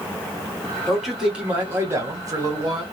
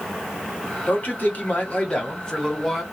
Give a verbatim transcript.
Don't you think he might lie down for a little while?